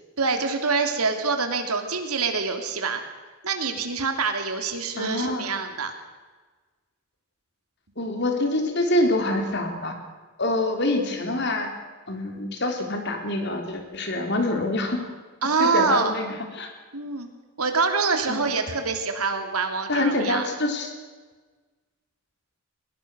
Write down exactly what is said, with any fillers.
对，就是多人协作的那种竞技类的游戏吧。那你平常打的游戏是什么样的？我我其实最近都很少了。呃，我以前的话，嗯，比较喜欢打那个就是王者荣耀，最简单的那哦，个，嗯，我高中的时候嗯，也特别喜欢玩王者它很简单，荣耀。就是